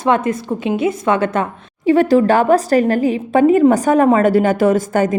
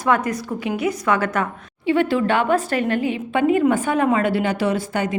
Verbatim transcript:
ಸ್ವಾತಿಸ್ ಕುಕಿಂಗ್ಗೆ ಸ್ವಾಗತ. ಇವತ್ತು ಡಾಬಾ ಸ್ಟೈಲ್ನಲ್ಲಿ ಪನ್ನೀರ್ ಮಸಾಲ ಮಾಡೋದನ್ನ ತೋರಿಸ್ತಾ ಇದ್ದೀನಿ.